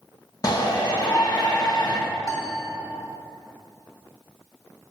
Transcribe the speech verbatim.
(no speech)